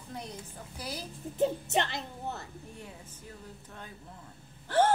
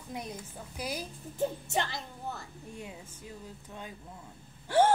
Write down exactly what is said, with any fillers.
nails, okay? The giant one. Yes, you will try one.